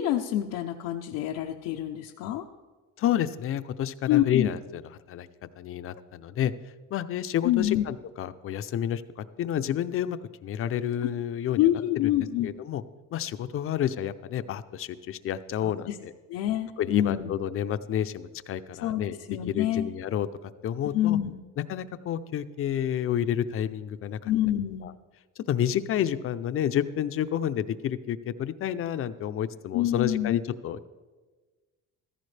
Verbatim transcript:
フリーランスみたいな感じでやられているんですか？そうですね。今年からフリーランうんうん。スの働き方になったので、まあね、仕事時うんうん。間とか、こう休みの日とかっていうのは自分でうまく決められあ、るようにはなってうんるんですうんうん。けれども、ま、仕事があるじゃやっぱね、バーッと集中してやっちゃおうなんて、ですね。特に今ちうん。ょうど年末年始も近いからね、そうですできるうちよね。にやろうとかって思うと、うん。なかなかこう休憩を入れるタイミングがなかうったりとか、ん。ちょっと短い時間のね、じゅっぷん、じゅうごふんでできる休憩取りたいななんて思いつつも、うその時間にちょっん。と